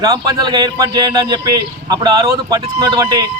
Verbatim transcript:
గ్రామ పంచాయతీగా ఏర్పాటు చేయండి అని చెప్పి అప్పుడు ఆ రోజు పట్టించుకున్నటువంటి